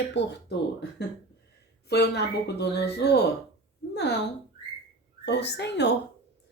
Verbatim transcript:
deportou? Foi o Nabucodonosor? Não, foi o Senhor.